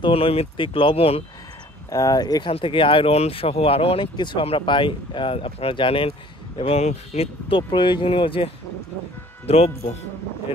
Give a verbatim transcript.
বিষাক্ত নৈমিত্তিক লবণ, এখান থেকে আয়রন সহ আরও অনেক কিছু আমরা পাই, আপনারা জানেন। এবং নিত্য প্রয়োজনীয় যে দ্রব্য